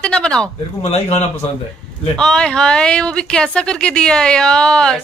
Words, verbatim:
ना बनाओ, मेरे को मलाई खाना पसंद है। ले। आय हाय, वो भी कैसा करके दिया है यार।